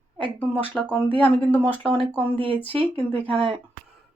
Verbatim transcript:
একদম মশলা কম দিয়ে, আমি কিন্তু মশলা অনেক কম দিয়েছি, কিন্তু এখানে